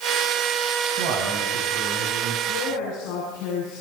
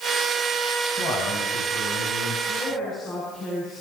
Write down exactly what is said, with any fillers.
What? Yeah, soft case.